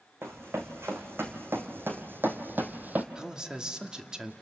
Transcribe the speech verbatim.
Alice has such a gentle